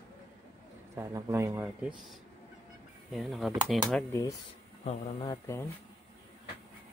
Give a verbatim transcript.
Salang ko lang yung hard disk. Ayan, nakabit na yung hard disk. Power natin.